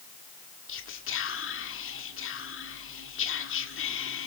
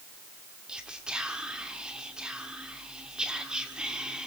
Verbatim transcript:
It's time, time, judgment.